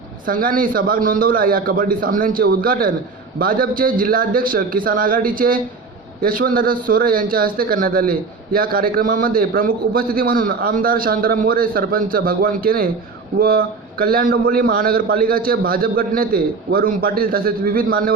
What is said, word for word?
संघाने सहभाग नोंदवला। या कबड्डी सामन्यांचे उद्घाटन भाजपचे जिल्हाध्यक्ष किसान आघाडीचे यशवंतदादा सोरे यांच्या हस्ते करण्यात आले। या कार्यक्रमामध्ये प्रमुख उपस्थिती म्हणून आमदार शांताराम मोरे, सरपंच भगवान केने व कल्याण डोंबिवली महानगरपालिकाचे भाजप गटनेते वरुण पाटील तसेच विविध मान्यवर